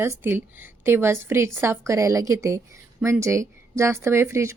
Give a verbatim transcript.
असतील तेव्हाच फ्रीज साफ करायला घेते, म्हणजे जास्त वेळ फ्रीज